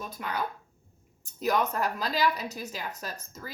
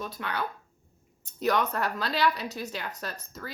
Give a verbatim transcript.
school tomorrow. You also have Monday off and Tuesday off, so that's three